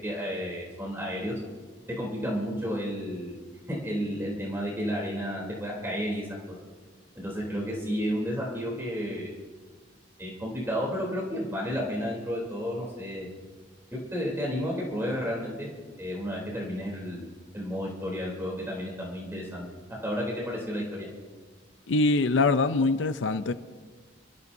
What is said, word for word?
eh, son aéreos, te complica mucho el, el, el tema de que la arena te pueda caer y esas cosas. Entonces creo que sí es un desafío que es complicado, pero creo que vale la pena dentro de todo, no sé. Yo te, te animo a que pruebes realmente eh, una vez que termines el, el modo historia del juego, que también está muy interesante. Hasta ahora, ¿qué te pareció la historia? Y la verdad, muy interesante.